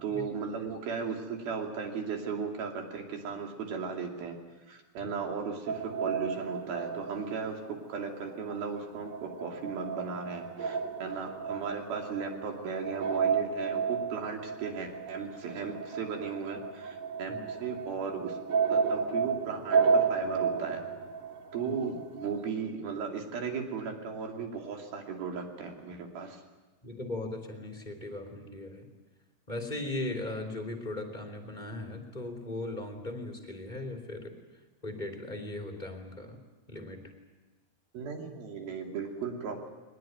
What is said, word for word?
तो मतलब वो क्या है, उससे क्या होता है कि जैसे वो क्या करते हैं, किसान उसको जला देते हैं, है ना? और उससे फिर पॉल्यूशन होता है, तो हम क्या है उसको कलेक्ट करके मतलब उसको हम कॉफी मग बना रहे हैं, है ना? हमारे पास लगभग बैग है, वॉयलेट है, वो प्लांट्स के हैं, हेम्प से हेम्प से बने हुए हैं, हेम्प से। और उस मतलब कि वो प्लांट का फाइबर होता है, तो वो भी मतलब इस तरह के प्रोडक्ट हैं, और भी बहुत सारे प्रोडक्ट हैं मेरे पास। ये तो बहुत अच्छा इनिशिएटिव आपने लिया है। वैसे ये अ, जो भी प्रोडक्ट आपने बनाया है तो वो लॉन्ग टर्म यूज़ के लिए है या फिर कोई डेड ये होता है उनका लिमिट? नहीं नहीं नहीं, बिल्कुल प्रॉपर